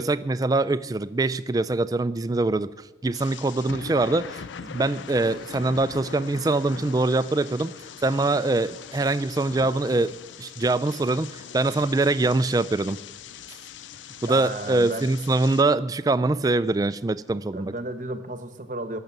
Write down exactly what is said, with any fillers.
mesela öksürüyorduk. beş kırıyorsak atıyorum dizimize vuruyorduk gibisinden bir kodladığımız bir şey vardı. Ben e, senden daha çalışkan bir insan olduğum için doğru cevapları yapıyordum. Sen bana e, herhangi bir sorunun cevabını e, cevabını soruyordun. Ben de sana bilerek yanlış cevap veriyordum. Bu da e, senin sınavında düşük almanın sebebidir yani şimdi açıklamış oldum bak. Ben de diyordum paso sıfır alıyor.